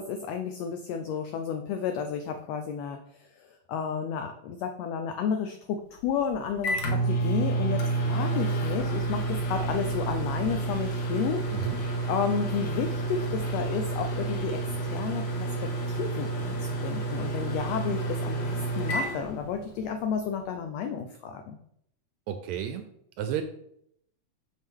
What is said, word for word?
Das ist eigentlich so ein bisschen so schon so ein Pivot. Also ich habe quasi eine, äh, eine, wie sagt man da, eine andere Struktur, eine andere Strategie. Und jetzt frage ich mich, ich mache das gerade alles so alleine von mich hin, ähm, wie wichtig es da ist, auch irgendwie externe Perspektiven einzubinden. Und wenn ja, wie ich das am besten mache. Und da wollte ich dich einfach mal so nach deiner Meinung fragen. Okay. Also